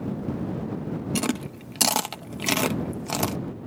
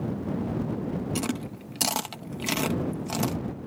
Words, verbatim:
(no speech)